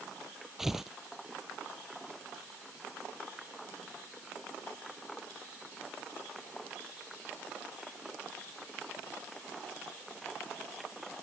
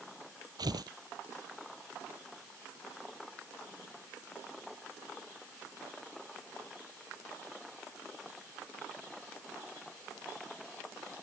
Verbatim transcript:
(no speech)